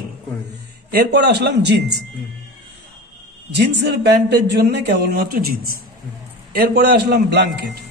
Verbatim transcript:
এরপর আসলাম জিন্স, জিন্সের প্যান্টের জন্য কেবলমাত্র জিন্স। এরপরে আসলাম ব্ল্যাঙ্কেট,